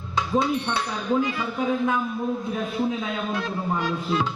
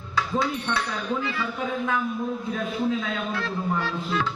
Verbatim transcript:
গনি সরকার, গনি সরকারের নাম মুরব্বীরা শুনে নাই এমন কোনো মানুষ।